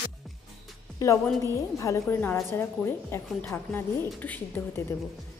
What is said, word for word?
লবণ দিয়ে ভালো করে নাড়াচাড়া করে এখন ঢাকনা দিয়ে একটু সিদ্ধ হতে দেব।